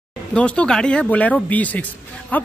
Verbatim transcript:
दोस्तों गाड़ी है बोलेरो बी सिक्स। अब